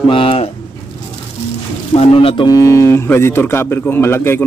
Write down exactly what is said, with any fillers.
ma mano na tong radiator cover ko, malagay ko